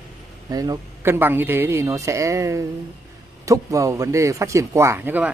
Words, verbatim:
Đấy, nó cân bằng như thế thì nó sẽ thúc vào vấn đề phát triển quả nhé các bạn.